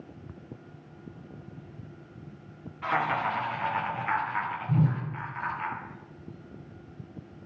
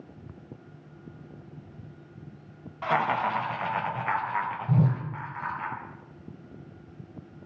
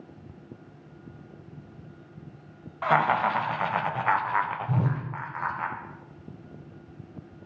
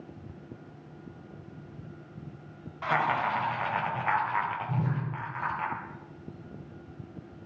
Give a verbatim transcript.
(no speech)